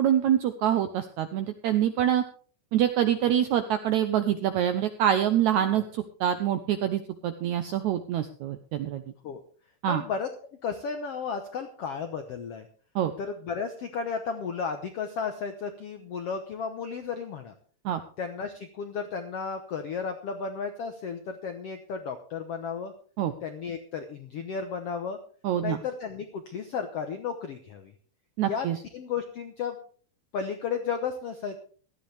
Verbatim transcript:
कडून पण चुका होत असतात. म्हणजे त्यांनी पण अ, म्हणजे कधीतरी स्वतःकडे बघितलं पाहिजे. म्हणजे कायम लहानच चुकतात, मोठे कधी चुकत नाही असं होत नसतं जनरली. हो. नाही हां. बरंच कसं आहे ना हो, आजकाल काळ बदललाय. हो. तर बऱ्याच ठिकाणी आता मुलं आधी कसं असायचं, की मुलं किंवा मुली जरी म्हणा, हां. त्यांना शिकून जर त्यांना करियर आपलं बनवायचं असेल, तर त्यांनी एकतर डॉक्टर बनावं, हो. त्यांनी एकतर इंजिनिअर बनावं, हो ना. नाहीतर त्यांनी कुठली सरकारी नोकरी घ्यावी. या नक्कीच. तीन गोष्टींच्या पलीकडे जगच नसायचं.